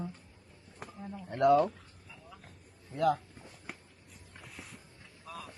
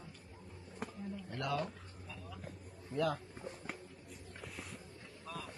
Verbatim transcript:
Hello? Yeah.